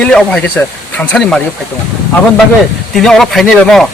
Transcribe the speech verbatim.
Ili obo haikese khansani mariyo phaitong abon bage tini oro phaine bemo